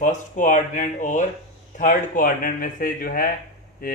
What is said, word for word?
first quadrant और third quadrant में से जो है